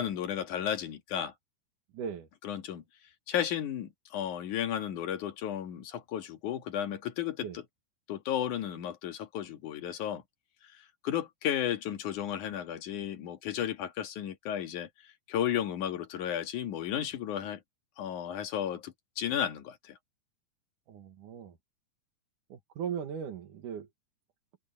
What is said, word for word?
하는 노래가 달라지니까 네. 그런 좀 최신 어 유행하는 노래도 좀 섞어 주고 그다음에 그때그때 네. 또 또 떠오르는 음악들 섞어 주고 이래서 그렇게 좀 조정을 해 나가지 뭐 '계절이 바뀌었으니까 이제 겨울용 음악으로 들어야지.' 뭐 이런 식으로 해 어 해서 듣지는 않는 것 같아요. 어. 어 그러면은 이제